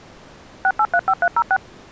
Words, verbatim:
(no speech)